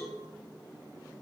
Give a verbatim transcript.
(no speech)